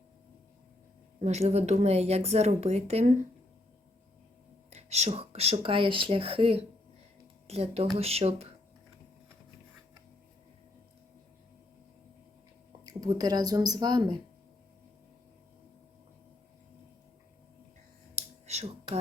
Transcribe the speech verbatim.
Можливо, думає, як заробити, шукає шляхи для того, щоб бути разом з вами. Шукає